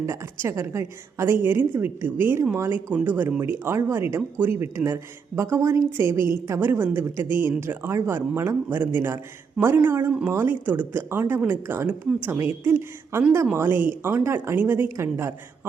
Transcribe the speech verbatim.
கண்ட அர்ச்சகர்கள் அதை எரிந்துவிட்டு வேறு மாலை கொண்டு வரும்படி ஆழ்வாரிடம் கூறிவிட்டனர். பகவானின் சேவையில் தவறு வந்து விட்டதே என்று ஆழ்வார் மனம் வருந்தினார். மறுநாளும் மாலை தொடுத்து ஆண்டவனுக்கு அனுப்பும் சமயத்தில் அந்த மாலையை ஆண்டாள் அணிவதை கண்டார்.